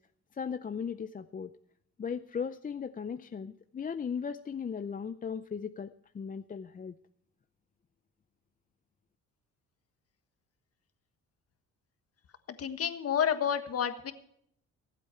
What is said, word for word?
and the community support. By fostering the connections, we are investing in the long term physical and mental health. Thinking more about what we